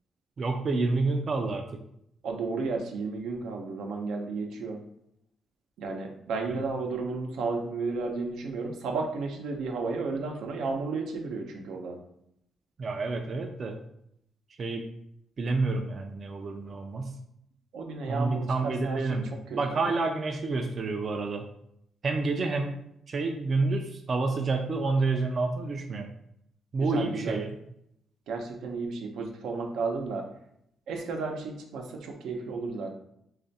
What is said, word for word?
Yok be, yirmi gün kaldı artık. A doğru gerçi yirmi gün kaldı. Zaman geldi geçiyor. Yani ben yine de hava durumunun sağlıklı bir veri vereceğini düşünmüyorum. Sabah güneşli dediği havayı öğleden sonra yağmurluya çeviriyor çünkü o da. Ya evet evet de şey, bilemiyorum yani ne olur ne olmaz. O güne Onu bir yağmur tam çıkarsa her şey belirleyelim. çok Bak kötü. hala güneşli gösteriyor bu arada. Hem gece hem şey gündüz hava sıcaklığı on derecenin altına düşmüyor. Bu iyi Güzel bir güzel. şey. Gerçekten iyi bir şey. Pozitif olmak lazım da. Eskaza bir şey çıkmazsa çok keyifli olur zaten.